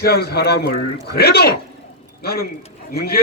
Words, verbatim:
사람을 그래도 나는 문제